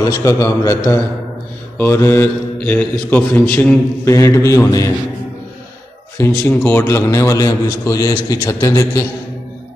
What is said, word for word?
Polish का काम रहता है और इसको फिनिशिंग पेंट भी होने हैं, फिनिशिंग कोट लगने वाले हैं अभी इसको। ये इसकी छतें देखें,